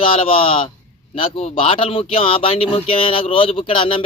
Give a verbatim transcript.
కాలవా నాకు బాటలు ముఖ్యం, ఆ బండి ముఖ్యమే, నాకు రోజు బుక్కడ అన్నం